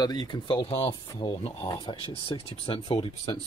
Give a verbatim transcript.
that you can fold half, or not half actually, it's sixty percent, forty percent